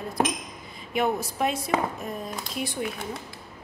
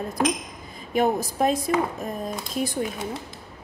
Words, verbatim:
ማለት ነው። ያው ስፓይሲው ኪሱ ይሄ ነው።